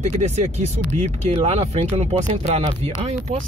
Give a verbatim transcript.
Tem que descer aqui e subir, porque lá na frente eu não posso entrar na via. Ah, eu posso